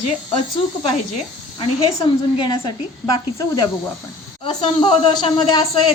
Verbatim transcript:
जे अचूक पाहिजे आणि हे समजून घेण्यासाठी बाकीचं उद्या बघू आपण। असंभव दोषामध्ये असं